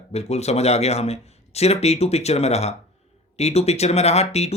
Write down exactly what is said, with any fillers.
बिल्कुल समझ आ गया हमें, सिर्फ टी टू पिक्चर में रहा, टी टू पिक्चर में रहा, टी टू